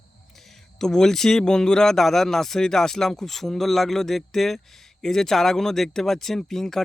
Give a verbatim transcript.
তো বলছি বন্ধুরা, দাদার নার্সারিতে আসলাম, খুব সুন্দর লাগলো দেখতে। এই যে চারাগুলো দেখতে পাচ্ছেন পিঙ্ক